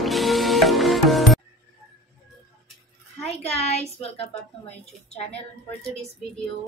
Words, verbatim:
Hi guys, welcome back to my YouTube channel. And for today's video,